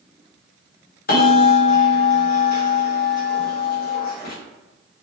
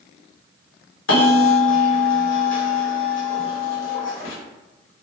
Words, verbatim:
(no speech)